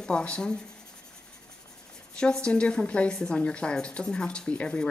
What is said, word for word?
bottom, just in different places on your cloud. It doesn't have to be everywhere.